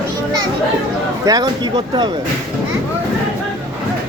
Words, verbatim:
এখন কি করতে হবে?